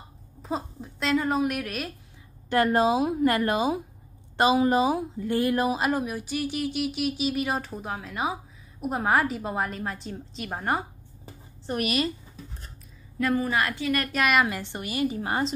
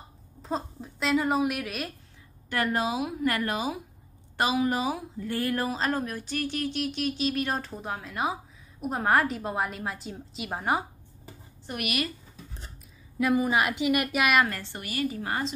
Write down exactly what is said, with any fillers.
tên nó lông lì đấy tờ lông nè lông tông lông lì lông alo miêu chi chi chi chi chi bi đó thủ toa mẹ nó upama đi bảo lì mà chi chi bà nó so yên namuna ở phía này bia ya mẹ so yên đi mà